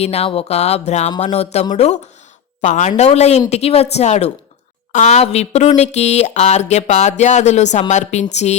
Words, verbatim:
ఈయన ఒక బ్రాహ్మణోత్తముడు పాండవుల ఇంటికి వచ్చాడు. ఆ విప్రునికి ఆర్ఘ్యపాద్యాదులు సమర్పించి